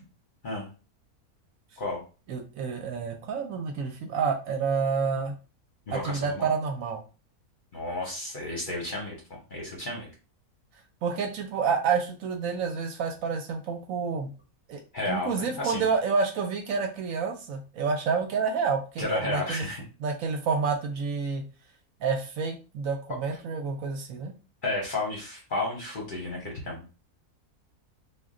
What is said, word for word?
Ah, qual? Eu, eu- é, qual é o nome daquele filme? Ah, era Invocação do Atividade Mal? Paranormal. Nossa, esse daí eu tinha medo, pô. Esse eu tinha medo. Porque, tipo, a, a estrutura dele às vezes faz parecer um pouco. eh, Real, né? Inclusive, quando eu, Assim, eu acho que eu vi que era criança, eu achava que era real, que porque era real. naquele, naquele formato de é, fake documentary, alguma coisa assim, né? É, found, found footage, né, que eles chamam.